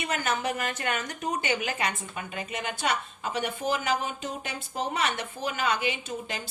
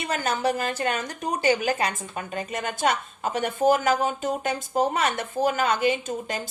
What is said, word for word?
Even நம்பர்ங்கன்னு நான் வந்து two டேபிளில் கேன்சல் பண்ணுறேன். கிளியராச்சா? அப்போ இந்த ஃபோர் நகம் டூ டைம்ஸ் போகுமா, அந்த ஃபோர் நான் அகெயின் டூ டைம்ஸ்